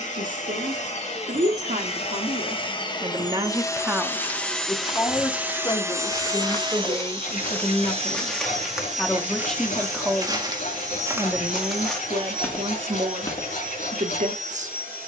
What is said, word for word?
He stamped three times upon the list, and the magic palace, with all its treasures, vanished away into the nothingness out of which he had called it, and the men fled once more to the depths